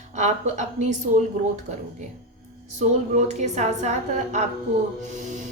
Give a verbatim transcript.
आप अपनी soul growth करोगे। सोल ग्रोथ के साथ साथ आपको